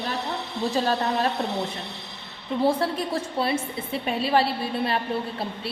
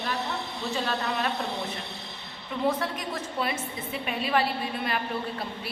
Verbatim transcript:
था वो चला था हमारा प्रमोशन। प्रमोशन के कुछ पॉइंट्स इससे पहले वाली वीडियो में आप लोगों के कंप्लीट